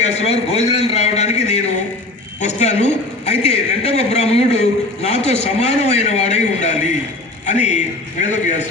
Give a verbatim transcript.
భోజనం రావడానికి నేను వస్తాను, అయితే రెండవ బ్రాహ్మణుడు నాతో సమానమైన వాడై ఉండాలి అని వేదవ్యాసుడు